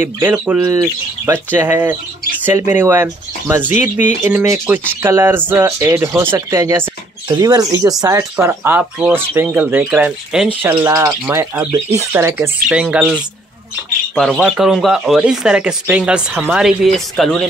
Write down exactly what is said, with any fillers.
बिल्कुल बच्चा है, सेल पे नहीं हुआ है। मज़ीद भी इनमें कुछ कलर्स ऐड हो सकते हैं जैसे। तो व्यूअर्स, ये जो साइड पर आप स्पेंगल देख रहे हैं, इंशाल्लाह मैं अब इस तरह के स्पेंगल्स पर वर्क करूँगा और इस तरह के स्पेंगल्स हमारी भी इस कॉलोनी